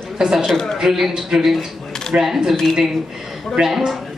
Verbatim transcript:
for such a brilliant, brilliant brand, a leading brand.